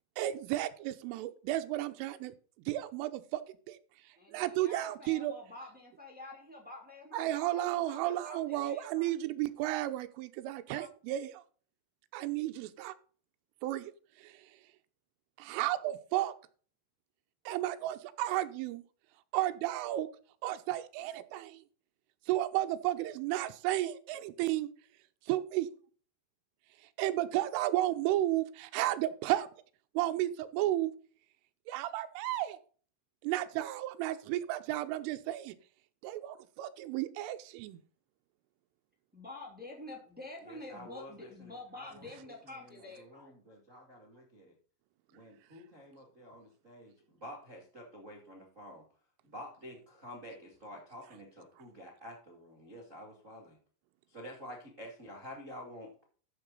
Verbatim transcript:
Exactly, Smoke. That's what I'm trying to get a motherfucking thing. Not through y'all, Keto. Hey, hold on, hold on, Ro. I need you to be quiet right quick because I can't yell. I need you to stop. For real. How the fuck am I going to argue or dog or say anything to a motherfucker that's not saying anything to me? And because I won't move, how the public want me to move, y'all are mad. Not y'all. I'm not speaking about y'all, but I'm just saying they want a fucking reaction. Bob definitely, definitely, yes, Bob, Bob definitely popped his ass. But y'all gotta look at it. When Pooh came up there on the stage, Bob had stepped away from the phone. Bob didn't come back and start talking until Pooh got out the room. Yes, I was following. So that's why I keep asking y'all, how do y'all want